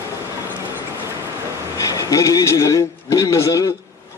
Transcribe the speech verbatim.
Ve geceleri bir mezarı